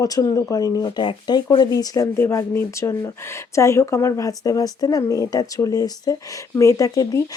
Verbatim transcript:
পছন্দ করেনি, ওটা একটাই করে দিয়েছিলাম দেবাগ্নির জন্য। যাই হোক, আমার ভাজতে ভাজতে না মেয়েটা চলে এসছে, মেয়েটাকে দিই।